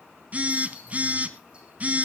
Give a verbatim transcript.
(no speech)